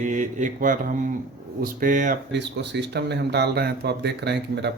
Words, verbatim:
एक बार हम उस पर आप इसको सिस्टम में हम डाल रहे हैं तो आप देख रहे हैं कि मेरा